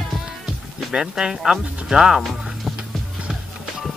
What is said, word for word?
Die Benteng Amsterdam.